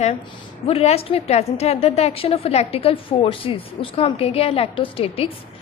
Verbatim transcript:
है वो रेस्ट में प्रेजेंट है, that the action of electrical forces उसको हम कहेंगे इलेक्ट्रोस्टैटिक्स